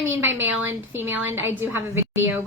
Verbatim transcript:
I mean by male and female end, I do have a video